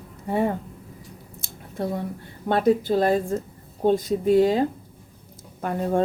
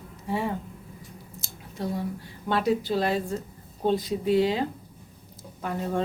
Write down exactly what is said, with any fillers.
হ্যাঁ, তখন মাটির চুলায় কলসি দিয়ে পানি